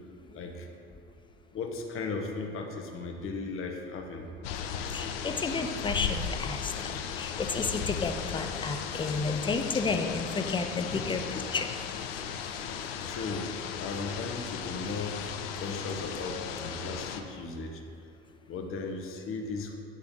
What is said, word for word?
Like, what kind of impact is my daily life having? It's a good question to ask. It's easy to get caught up in the day to day and forget the bigger picture. True, I've been trying to be more conscious about my plastic usage, but then you see this